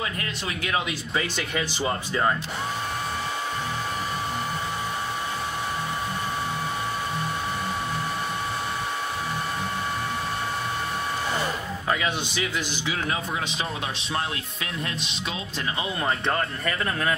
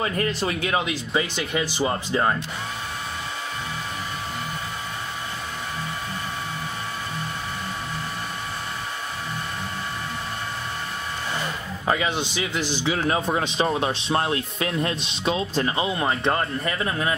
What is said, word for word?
Go ahead and hit it so we can get all these basic head swaps done. Alright guys, let's see if this is good enough. We're going to start with our smiley fin head sculpt, and oh my god in heaven, I'm going to